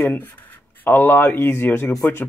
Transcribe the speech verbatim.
and a lot easier. So you can put your